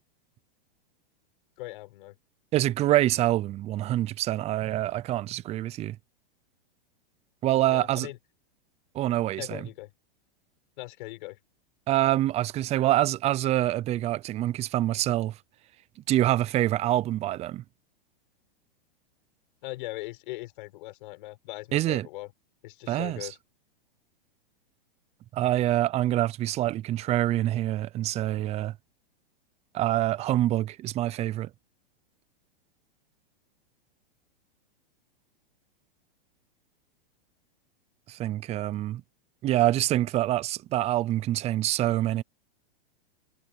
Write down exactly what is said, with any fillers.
Great album though. It's a great album, one hundred percent. I uh, I can't disagree with you. Well, uh, Yeah, I as mean, oh no, what you're yeah, go on, saying? you go. That's okay, you go. Um, I was going to say, well, as as a, a big Arctic Monkeys fan myself, do you have a favorite album by them? Uh, yeah, it is. It is favorite Worst Nightmare. That is my Is it favorite one. It's just so good. Bears? I uh, I'm gonna have to be slightly contrarian here and say uh, uh, Humbug is my favorite. I think, um, yeah, I just think that that's that album contains so many